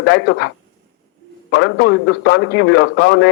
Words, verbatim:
दायित्व था, परंतु हिंदुस्तान की व्यवस्थाओं ने